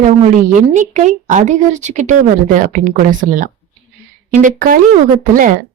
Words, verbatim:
அவங்களுடைய எண்ணிக்கை அதிகரிச்சுக்கிட்டே வருது அப்படின்னு கூட சொல்லலாம். இந்த கலியுகத்துல